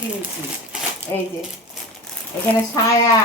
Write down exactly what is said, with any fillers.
কিনছি। এই যে এখানে সায়া